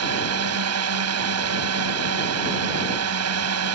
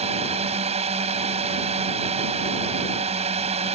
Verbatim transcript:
(no speech)